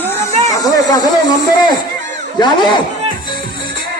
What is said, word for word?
কাছে কাছে নম্বরে যাবো।